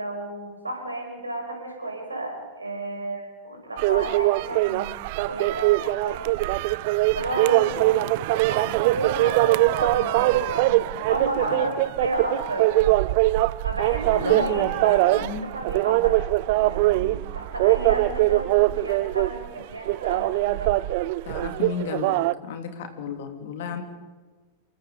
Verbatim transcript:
He wants clean up. That's it. He's got out to the back of the parade. He wants clean up. It's coming back. And Mister G on his inside. Fighting credit. And Mister G kicked back to Pittsburgh. He wants clean up. And starts getting that photo. And behind him was Wassar Breed. Also on that group of horses there was uh, on the outside. Uh, Mister Savard.